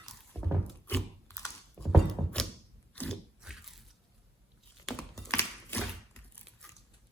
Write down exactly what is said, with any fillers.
(no speech)